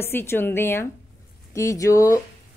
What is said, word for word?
ਅਸੀਂ ਚੁਣਦੇ ਹਾਂ ਕਿ ਜੋ